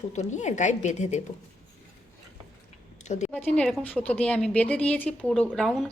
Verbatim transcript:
সুতো নিয়ে এর গায়ে বেঁধে দেবো। তো দেখতে পাচ্ছেন এরকম সুতো দিয়ে আমি বেঁধে দিয়েছি পুরো রাউন্ড